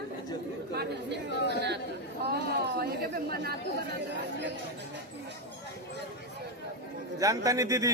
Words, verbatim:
जानता नहीं दीदी